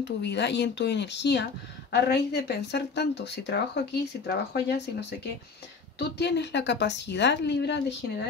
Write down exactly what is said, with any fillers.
tu vida y en tu energía a raíz de pensar tanto, si trabajo aquí, si trabajo allá, si no sé qué. Tú tienes la capacidad, Libra, de generar